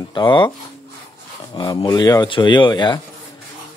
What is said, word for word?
To Mulyo Joyo ya.